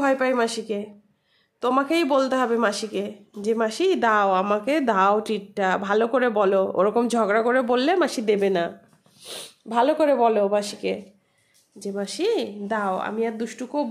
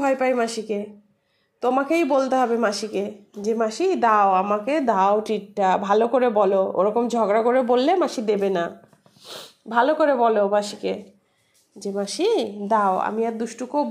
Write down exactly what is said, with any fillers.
ভয় পাই মাসিকে, তোমাকেই বলতে হবে মাসিকে যে মাসি দাও আমাকে, দাও ট্রিটটা, ভালো করে বলো। ওরকম ঝগড়া করে বললে মাসি দেবে না, ভালো করে বলো মাসিকে যে মাসি দাও, আমি আর দুষ্টুকেও